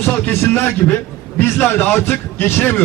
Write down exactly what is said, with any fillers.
Toplumsal kesimler gibi bizler de artık geçinemiyoruz.